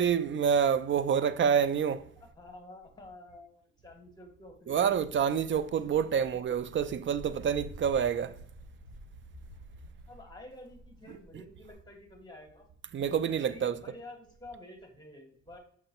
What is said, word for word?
वो हो रखा है न्यू यार। वो चांदनी चौक को बहुत टाइम हो गया, उसका सीक्वल तो पता नहीं कब आएगा। अब आएगा नहीं कि मुझे नहीं लगता कि कभी आएगा, मेरे को भी नहीं लगता उसका।